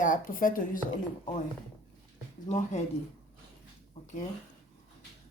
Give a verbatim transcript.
I prefer to use olive oil. It's more healthy. Okay.